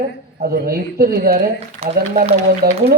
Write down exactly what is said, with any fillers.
ಅದು ರೈತರಿದ್ದಾರೆ, ಅದನ್ನ ನಾವು ಒಂದು ಅಗುಳು